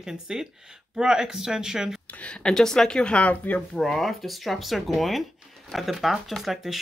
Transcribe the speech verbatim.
can see it, bra extension. And just like you have your bra, if the straps are going at the back, just like this